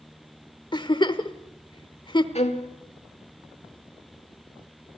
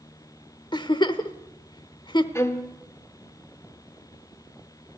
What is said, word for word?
(no speech)